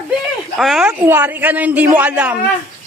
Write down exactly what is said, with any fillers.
Ah, kuwari ka na hindi mo alam.